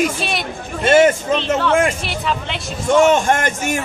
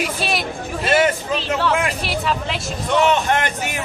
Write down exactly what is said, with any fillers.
He's here, you're here, yes, from the west. You're here to have a relationship with God. So has the